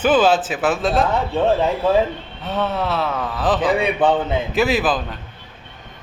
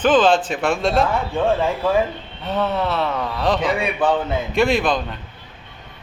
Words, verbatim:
શું વાત છે પરમ દાદા? જો રાખ્યો એમ. હા, કેવી ભાવના, કેવી ભાવના.